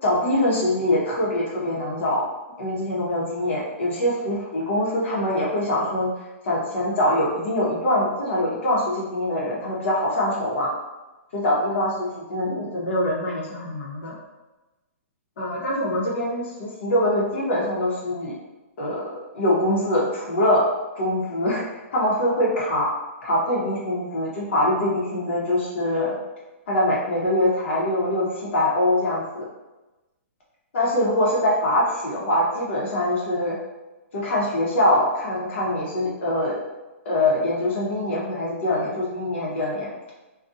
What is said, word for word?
找第一份实习也特别特别难找，因为之前都没有经验。有些实习公司他们也会想说，想想找有已经有一段至少有一段实习经验的人，他们比较好上手嘛。所以找第一段实习真的准备有人脉也是很难的。呃，但是我们这边实习六个月基本上都是呃有工资的，除了中资，他们会会卡卡最低薪资，就法律最低薪资就是大概每每个月才六六七百欧这样子。但是如果是在法企的话，基本上就是就看学校，看看你是呃呃研究生第一年或者还是第二年，硕士第一年还是第二年。